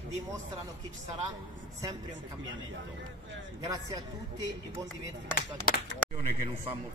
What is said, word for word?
dimostrano che ci sarà sempre un cambiamento. Grazie a tutti e buon divertimento a tutti. Che non fa molto